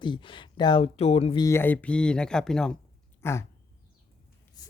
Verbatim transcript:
ดาวโจนส์ วี ไอ พี นะครับพี่น้องอ่ะ